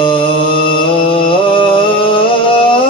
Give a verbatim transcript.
Uh...